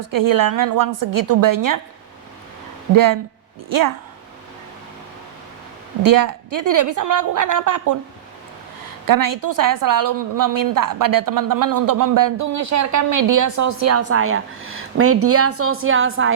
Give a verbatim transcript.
kehilangan uang segitu banyak dan ya dia dia tidak bisa melakukan apapun. Karena itu saya selalu meminta pada teman-teman untuk membantu nge-sharekan media sosial saya. Media sosial saya